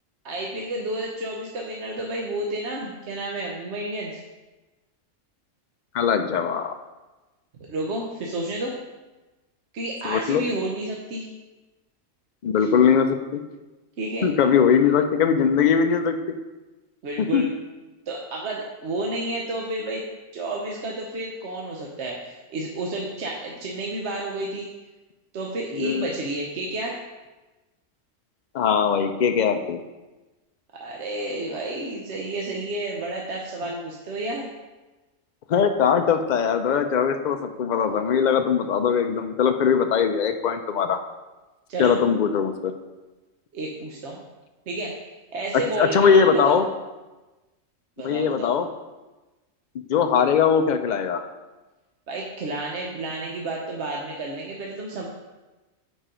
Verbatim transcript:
IPL के दो हज़ार चौबीस का विनर तो भाई वो थे ना, क्या नाम है, मुंबई इंडियंस। गलत जवाब। रुको फिर सोचने दो, क्योंकि सोच लो। आरसीबी हो नहीं सकती। बिल्कुल नहीं हो सकती। ठीक है, कभी हो ही नहीं सकती, कभी जिंदगी में नहीं हो सकती। बिल्कुल। तो अगर वो नहीं है तो फिर भाई चौबीस का तो फिर कौन हो सकता है। इस उस टाइम चे- चेन्नई भी बाहर हो गई थी, तो फिर एक बच हम्म, रही है के क्या। हाँ भाई, के के आर थे। अरे भाई सही है सही है, बड़ा टफ सवाल पूछते हो यार। अरे कहाँ टफ था यार, दो हजार चौबीस तो सबको पता था, मुझे लगा तुम बता दोगे एकदम। चलो फिर भी बता ही दिया, एक पॉइंट तुम्हारा। चलो चलो तुम पूछो मुझसे। एक पूछता हूँ, ठीक है। ऐसे अच्छा अच्छा, मुझे बॉलीवुड ये में बताओ, बताओ। मुझे बताओ ये बताओ। बताओ, जो हारेगा वो क्या खिलाएगा? भाई खिलाने पिलाने की बात तो बाद में कर लेंगे, पहले तुम सब